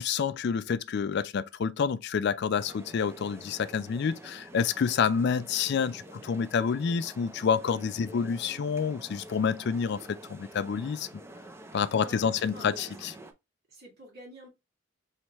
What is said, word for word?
sens que le fait que là, tu n'as plus trop le temps, donc tu fais de la corde à sauter à hauteur de dix à quinze minutes. Est-ce que ça maintient du coup ton métabolisme ou tu vois encore des évolutions ou c'est juste pour maintenir en fait ton métabolisme par rapport à tes anciennes pratiques? C'est pour gagner un